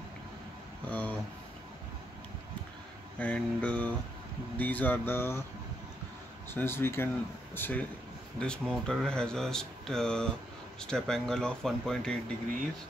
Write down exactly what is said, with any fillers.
uh, and uh, these are the, since we can say this motor has a st uh, step angle of one point eight degrees,